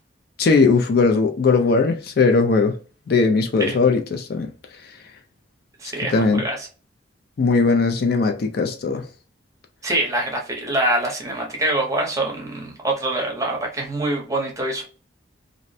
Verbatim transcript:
Sí, uff, God of, God of War, severo juego. De mis juegos Sí, favoritos también. sí, Que es un también juegazo. muy buenas cinemáticas, todo. Sí, las grafi- la, la cinemática de God of War son otro level, la verdad que es muy bonito eso.